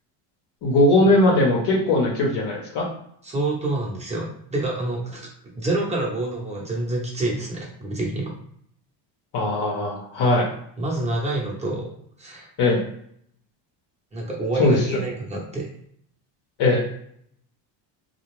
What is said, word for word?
ご合目までも結構な距離じゃないですか？相当なんですよ。てか、あの、ゼロからごの方が全然きついですね。僕的には。ああー、はい。まず長いのと、ええ、なんか終わりがそうですよ。見えない感があって。ええ。